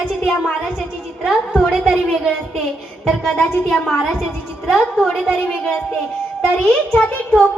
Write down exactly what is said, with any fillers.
कदाचित या महाराष्ट्राचे चित्र थोडे तरी वेगळे असते, तर कदाचित या महाराष्ट्राचे चित्र थोडे तरी वेगळे असते, तरी छाती ठोक